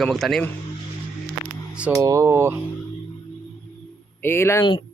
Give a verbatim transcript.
magtanim. So ilang